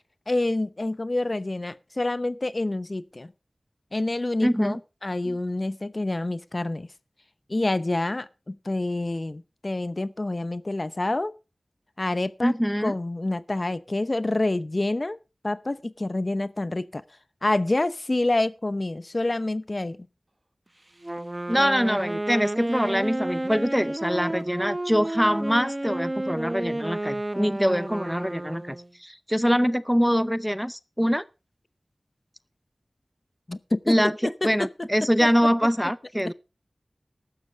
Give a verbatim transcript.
En, en comida rellena, solamente en un sitio. En el Ujú. único hay un este que llama Mis Carnes. Y allá te, te venden, pues obviamente el asado, arepa Ujú. con una taja de queso, rellena, papas y qué rellena tan rica. Allá sí la he comido, solamente ahí. No, no, no, ven, tenés que probarla de mi familia. Vuelvo y te digo, o sea, la rellena, yo jamás te voy a comprar una rellena en la calle, ni te voy a comer una rellena en la calle. Yo solamente como dos rellenas. Una, la que, bueno, eso ya no va a pasar, que